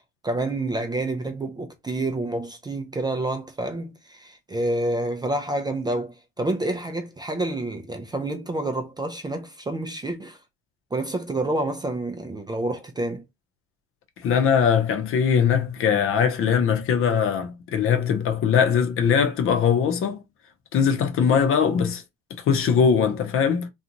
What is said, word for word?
كمان الأجانب هناك بيبقوا كتير ومبسوطين كده اللي هو أنت فاهم. آآ، فلأ حاجة جامدة أوي. طب أنت إيه الحاجات الحاجة ال يعني فاهم اللي أنت ما جربتهاش هناك في شرم الشيخ ونفسك تجربها مثلًا يعني لو رُحت تاني؟ لا انا كان في هناك آه، عارف اللي هي المركبه اللي هي بتبقى كلها ازاز، اللي هي بتبقى غواصه وتنزل تحت المايه بقى، بس بتخش جوه انت فاهم.